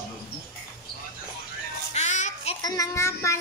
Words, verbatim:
At ito na nga pala.